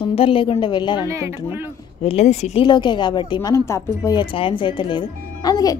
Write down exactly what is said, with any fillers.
తొందర లేకుండా వెళ్ళాలనుకుంటున్నాం. వెళ్ళేది సిటీలోకే కాబట్టి మనం తప్పిపోయే ఛాన్స్ అయితే లేదు. అందుకే